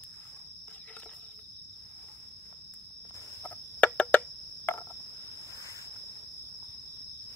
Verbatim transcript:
(no speech)